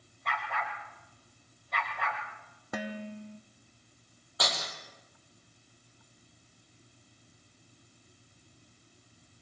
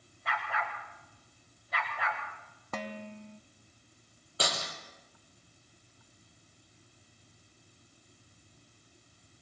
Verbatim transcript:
(no speech)